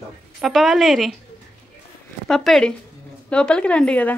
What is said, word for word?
పాప వాళ్ళు ఏరి పప్పేడి లోపలికి రండి కదా